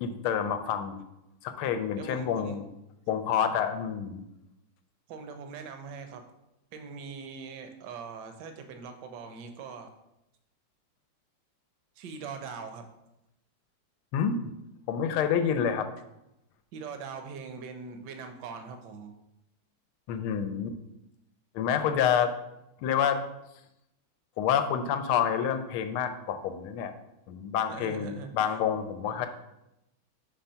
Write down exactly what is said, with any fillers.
อินเตอร์มาฟังสักเพลงอย่างเดี๋ยวผมเช่นวงผมวงพอร์ตอ่ะอืมผมเดี๋ยวผมแนะนำให้ครับเป็นมีเอ่อถ้าจะเป็นล็อกเบาๆอย่างนี้ก็ทีดอดาวครับหืมผมไม่เคยได้ยินเลยครับทีดอดาวเพลงเป็นเวนามกรครับผมอือหือถึงแม้คุณจะเรียกว่าผมว่าคุณช่ำชองในเรื่องเพลงมากกว่าผมนะเนี่ยบางเพลงบางวงผมว่า